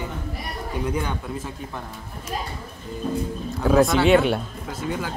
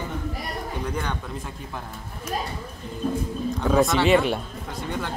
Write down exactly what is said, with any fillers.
que me diera permiso aquí para eh, recibirla. Recibirla.